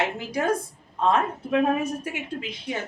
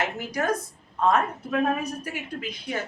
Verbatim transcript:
five metres আর two point five metre থেকে একটু বেশি